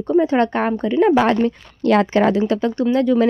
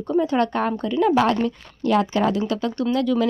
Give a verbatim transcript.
को मैं थोड़ा काम करूँ ना, बाद में याद करा दूँगी। तब तक तुम ना जो मैंने